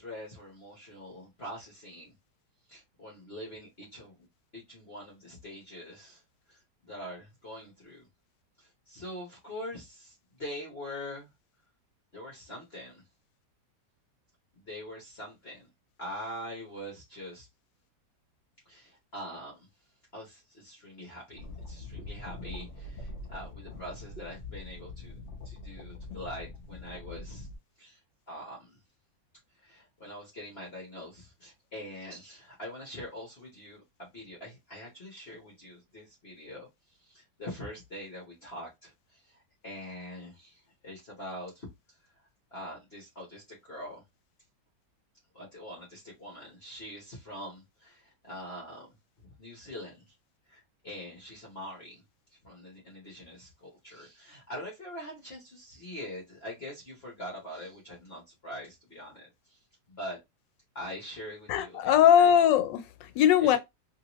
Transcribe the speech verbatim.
stress or emotional processing when living each of each and one of the stages that are going through. So of course they were they were something. They were something. I was just um I was extremely happy, extremely happy uh, with the process that I've been able to to do to Glide when I was um when I was getting my diagnosis. And I want to share also with you a video. I, I actually shared with you this video the first day that we talked, and it's about uh, this autistic girl, well, an autistic woman. She is from um, New Zealand, and she's a Maori, from the, an indigenous culture. I don't know if you ever had a chance to see it. I guess you forgot about it, which I'm not surprised, to be honest. But I share it with you. I think I, Oh, you know is it what?